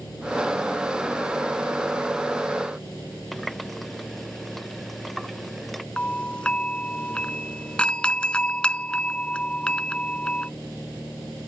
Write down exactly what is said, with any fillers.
(no speech)